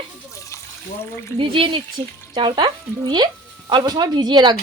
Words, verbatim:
ভিজিয়ে নিচ্ছি চালটা, ধুয়ে অল্প সময় ভিজিয়ে রাখবো।